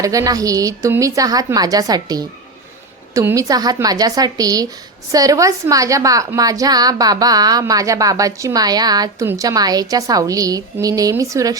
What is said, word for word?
मार्ग नाही, तुम्हीच आहात माझ्यासाठी, तुम्हीच आहात माझ्यासाठी, सर्वच माझ्या बा माझ्या बाबा माझ्या बाबाची माया, तुमच्या मायेच्या सावलीत मी नेहमी सुरक्षित